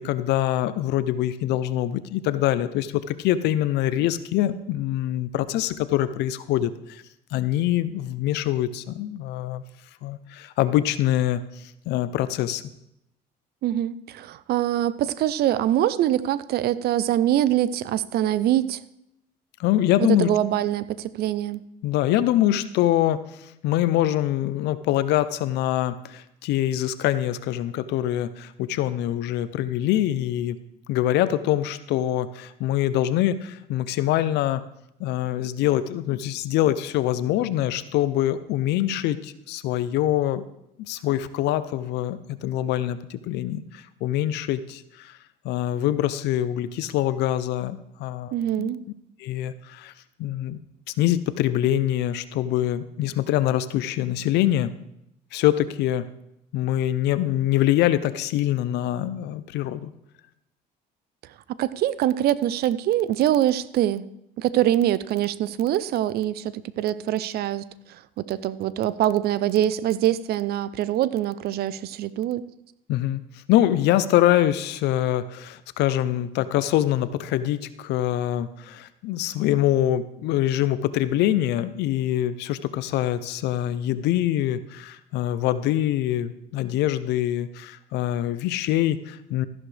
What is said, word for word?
когда вроде бы их не должно быть и так далее. То есть вот какие-то именно резкие м, процессы, которые происходят, они вмешиваются а, в обычные а, процессы. Мгм. А, подскажи, а можно ли как-то это замедлить, остановить, Ну, я вот это думаю, глобальное потепление? Да, я думаю, что мы можем, ну, полагаться на те изыскания, скажем, которые ученые уже провели и говорят о том, что мы должны максимально э, сделать, ну, то есть сделать все возможное, чтобы уменьшить свое, свой вклад в это глобальное потепление, уменьшить а, выбросы углекислого газа, а, Мгм. и м, снизить потребление, чтобы, несмотря на растущее население, все-таки мы не, не влияли так сильно на э, природу. А какие конкретно шаги делаешь ты, которые имеют, конечно, смысл и все-таки предотвращают вот это вот э, пагубное водейс- воздействие на природу, на окружающую среду? Мгм. Ну, я стараюсь, э, скажем так, осознанно подходить к своему режиму потребления, и все, что касается еды, э, воды, одежды, э, вещей,